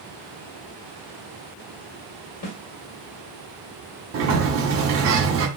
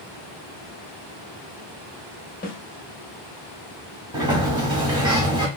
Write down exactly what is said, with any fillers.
(no speech)